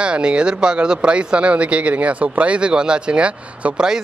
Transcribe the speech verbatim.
நீங்கள் எதிர்பார்க்குறது ப்ரைஸ் தானே வந்து கேட்குறீங்க. ஸோ ப்ரைஸுக்கு வந்தாச்சுங்க. So price